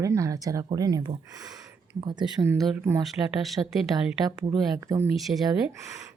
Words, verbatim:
নাড়াচাড়া করে নেব। কত সুন্দর মশলাটার সাথে ডালটা পুরো একদম মিশে যাবে।